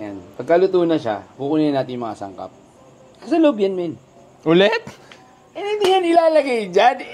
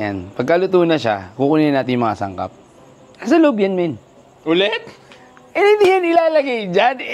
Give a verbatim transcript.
Yan. Pagkaluto na siya, kukunin natin yung mga sangkap. Nasa loob yan, men. Ulit? Eh, hindi yan ilalagay dyan.